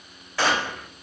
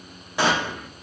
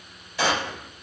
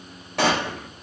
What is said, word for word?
(no speech)